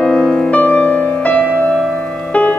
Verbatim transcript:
(no speech)